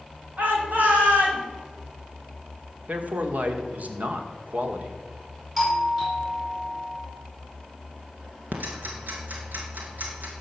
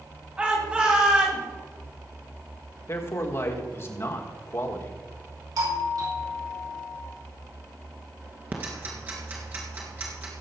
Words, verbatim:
Therefore, light is not quality.